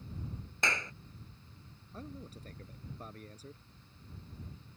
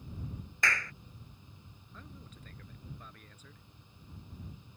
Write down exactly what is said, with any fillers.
I don't know what to think of it, Bobby answered.